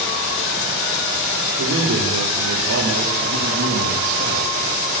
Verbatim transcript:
Quindi, no, ma